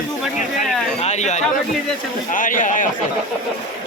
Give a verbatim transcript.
આ રહ્યા આ રહ્યા